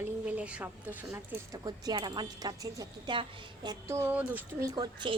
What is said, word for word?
Calling বেলের শব্দ শোনার চেষ্টা করছি, আর আমার কাছে ঝাঁকিটা এত দুষ্টুমি করছে।